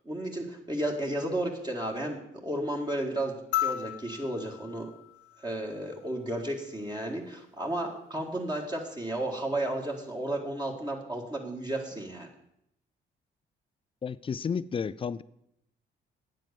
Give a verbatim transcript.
Onun için yaza doğru gideceksin abi. Hem orman böyle biraz şey olacak, yeşil olacak, onu e, onu göreceksin yani. Ama kampını da açacaksın ya. O havayı alacaksın. Orada onun altında altında bir uyuyacaksın yani. Yani kesinlikle kamp